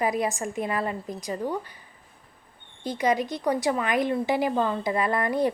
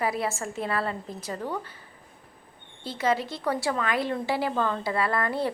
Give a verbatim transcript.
Curry అసలు తినాలనిపించదు. ఈ కర్రీకి కొంచెం ఆయిల్ ఉంటేనే బాగుంటుంది. అలా అని